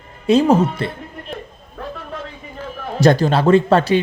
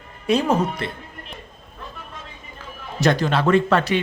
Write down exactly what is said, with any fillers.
এই মুহূর্তে জাতীয় নাগরিক পার্টির